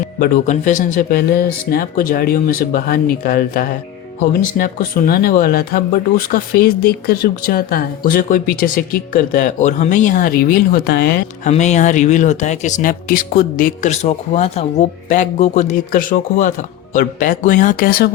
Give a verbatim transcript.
But वो confession से पहले स्नैप को झाड़ियों में से बाहर निकालता है। हॉबिन स्नैप को सुनाने वाला था बट उसका फेस देखकर रुक जाता है। उसे कोई पीछे से किक करता है और हमें यहाँ रिवील होता है हमें यहाँ रिवील होता है कि स्नैप किसको देखकर शॉक हुआ था। वो पैगो को देखकर शॉक हुआ था। और पैगो यहाँ कैसे